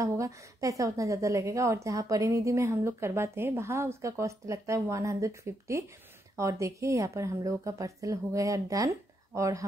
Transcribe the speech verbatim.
होगा पैसा उतना ज़्यादा लगेगा। और जहाँ परिनिधि में हम लोग करवाते हैं वहाँ उसका कॉस्ट लगता है वन हंड्रेड फिफ्टी। और देखिए यहाँ पर हम लोगों का पार्सल हो गया डन। और हम